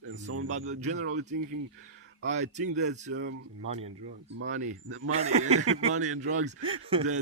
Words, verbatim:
and so on. But uh, generally thinking, I think that um, money and drugs, money, money, money and drugs. That